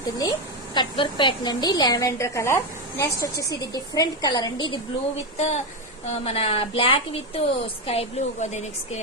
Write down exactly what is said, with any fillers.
Cut work pattern అండి, lavender colour. Next వచ్చేసి ఇది డిఫరెంట్ కలర్ అండి, ఇది బ్లూ విత్ మన బ్లాక్ విత్ స్కై బ్లూ